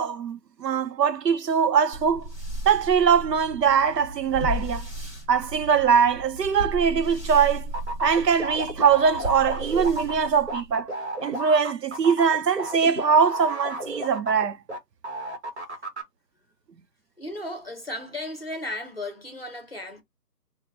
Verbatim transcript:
Um, uh, what keeps you- us hooked? The thrill of knowing that a single idea, a single line, a single creative choice, and can reach thousands or even millions of people, influence decisions, and shape how someone sees a brand. You know, uh, sometimes when I am working on a campaign,